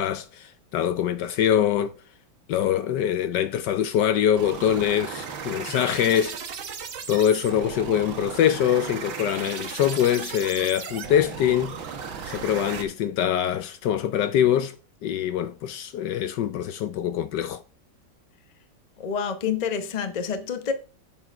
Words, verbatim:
la documentación, lo, eh, la interfaz de usuario, botones, mensajes, todo eso luego se juega en procesos, se incorporan en el software, se hace un testing, se prueban distintos sistemas operativos y bueno, pues eh, es un proceso un poco complejo. Wow, qué interesante. O sea, tú te